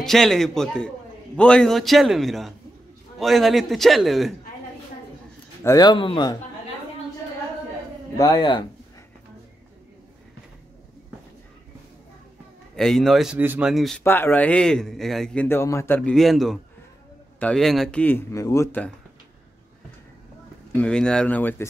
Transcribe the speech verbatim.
Chele, hipote. Voy do chele, mira. Voy saliste chele. Adiós, mamá. Vaya. Hey, you know, this is my new spot right here. Aquí donde vamos a estar viviendo. Está bien aquí, me gusta. Y me vine a dar una vueltecita.